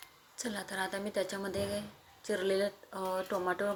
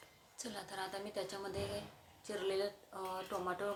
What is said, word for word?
चला तर आता मी त्याच्यामध्ये चिरलेले टोमॅटो